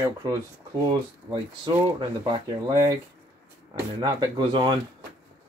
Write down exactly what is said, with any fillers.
Velcro's closed like so around the back of your leg, and then that bit goes on,